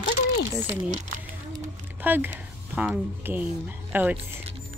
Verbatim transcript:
Look at these. Those are neat. Pug pong game. Oh, it's